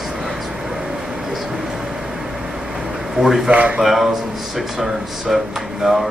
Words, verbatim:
Forty-five thousand six hundred seventeen dollars.